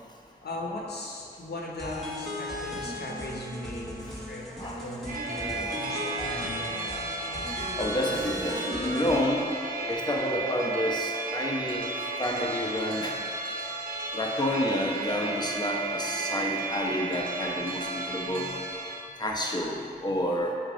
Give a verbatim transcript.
Uh, what's one of the unexpected discoveries you made during travel or social media? Oh, that's a good question. In Rome, I stumbled upon this tiny family-run trattoria down this long side alley that had the most incredible casio or